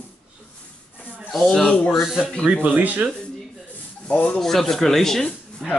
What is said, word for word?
All so, the words of people. Repletion? All the words Subscription?